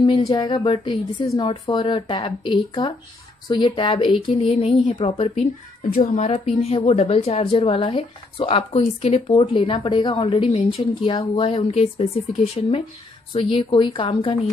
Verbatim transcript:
मिल जाएगा, but this is not for tab ए का। सो so, ये टैब ए के लिए नहीं है प्रॉपर पिन। जो हमारा पिन है वो डबल चार्जर वाला है। सो so, आपको इसके लिए पोर्ट लेना पड़ेगा, ऑलरेडी मेंशन किया हुआ है उनके स्पेसिफिकेशन में। सो so, ये कोई काम का नहीं